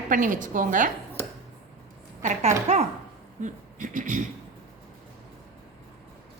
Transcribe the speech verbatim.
பண்ணி வச்சுக்கோங்க. கரெக்டாக இருக்கா?